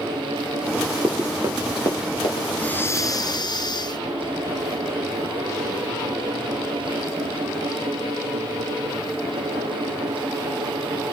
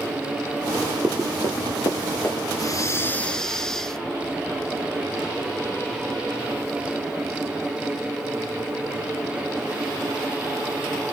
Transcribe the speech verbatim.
(no speech)